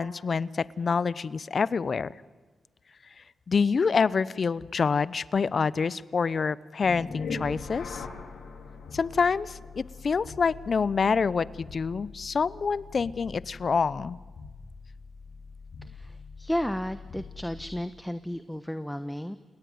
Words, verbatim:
when technology is everywhere. Do you ever feel judged by others for your parenting choices? Sometimes it feels like no matter what you do, someone thinking it's wrong. Yeah, the judgment can be overwhelming.